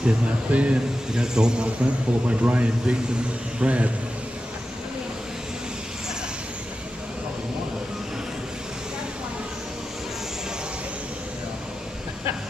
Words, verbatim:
In left band, we got Dalton out front, followed by Brian, Jason, Brad.